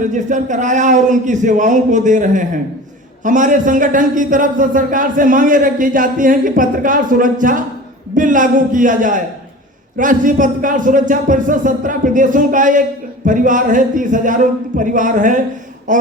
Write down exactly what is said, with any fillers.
Register कराया और उनकी सेवाओं को दे रहे हैं। हमारे संगठन की तरफ से सरकार से मांगे रखी जाती हैं कि पत्रकार सुरक्षा बिल लागू किया जाए। राष्ट्रीय पत्रकार सुरक्षा परिषद सत्रह प्रदेशों का एक परिवार है, तीस हजारों परिवार है